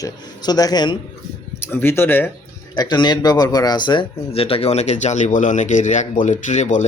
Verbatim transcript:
So দেখেন ভিতরে একটা নেট ব্যবহার করা আছে, যেটাকে অনেকে জালি বলে, অনেকে র্যাক বলে, ট্রে বলে।